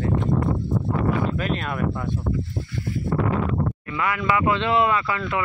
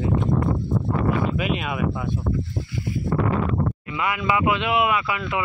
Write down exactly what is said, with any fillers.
પાણી ભરી આવે પાછો માન બાપો જો કંટ્રોલ